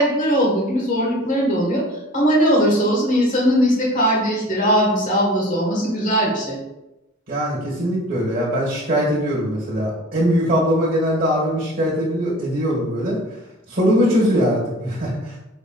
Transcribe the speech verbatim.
olduğu gibi zorlukları da oluyor ama ne olursa olsun insanın, işte, kardeşleri, abisi, ablası olması güzel bir şey. Yani kesinlikle öyle ya. Ben şikayet ediyorum mesela. En büyük ablama genelde abimi şikayet edebiliyor, ediyorum böyle. Sorunu çözüyor artık.